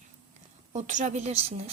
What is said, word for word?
oturabilirsiniz.